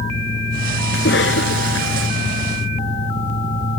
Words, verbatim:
(no speech)